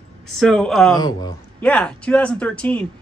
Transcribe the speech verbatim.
So, um, oh, well. yeah, two thousand thirteen.